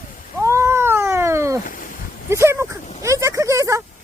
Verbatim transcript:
오! 이제 세모 크, 일자 크게 해서.